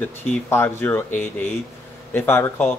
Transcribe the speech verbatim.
the T five zero eight eight, if I recall